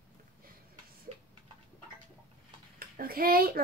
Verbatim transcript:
Okay.